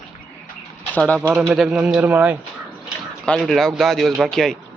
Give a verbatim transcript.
साडा बारा मध्ये एकदम निर्मळ आहे. काल उठला दहा दिवस बाकी आहे.